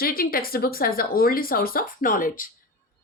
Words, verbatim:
treating textbooks as the only source of knowledge.